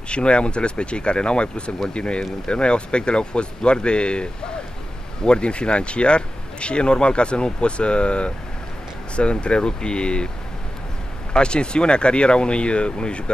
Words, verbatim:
Și noi am înțeles pe cei care n-au mai putut să continue între noi, aspectele au fost doar de ordin financiar și e normal ca să nu poți să, să întrerupi ascensiunea, cariera unui, unui jucător.